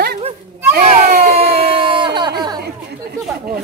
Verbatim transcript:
Eh.